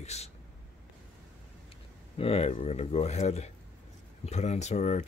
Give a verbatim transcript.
Alright, we're going to go ahead and put on some of our